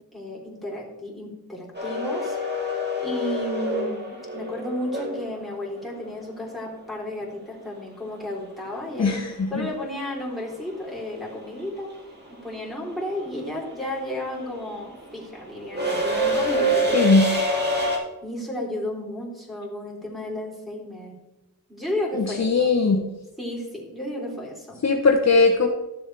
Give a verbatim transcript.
eh, interacti- interactivos. Y mm, me acuerdo mucho que mi abuelita tenía en su casa un par de gatitas también como que adoptaba y ahí solo le ponía nombrecito, eh, la comidita, les ponía nombre y ellas ya llegaban como fijas, dirían, a la hora de comer. Sí, Y eso le ayudó mucho con el tema del Alzheimer. Yo digo que fue eso. sí, Sí, sí, yo digo que fue eso. sí, porque co-